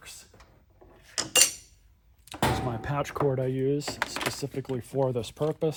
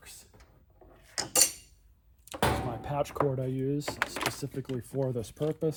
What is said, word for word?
This is my patch cord I use specifically for this purpose.